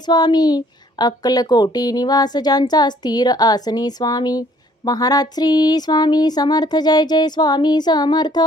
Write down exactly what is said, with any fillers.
स्वामी अक्कलकोटी निवास ज्यांचा स्थिर आसनी स्वामी महाराज श्री स्वामी समर्थ जय जय स्वामी समर्थ।